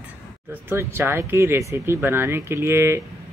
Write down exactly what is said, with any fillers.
दोस्तों चाय की रेसिपी बनाने के लिए